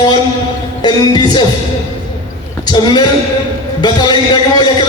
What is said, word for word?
እንዲጽፍ ጭምር በተለይ ደግሞ